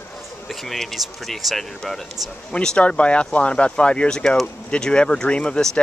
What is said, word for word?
the community's pretty excited about it. So. When you started biathlon about five years ago, did you ever dream of this day?